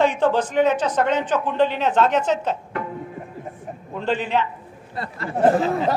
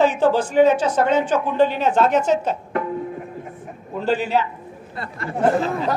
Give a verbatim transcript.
इथं बसलेल्याच्या सगळ्यांच्या कुंडलिन्या जाग्याच आहेत काय? कुंडलिन्या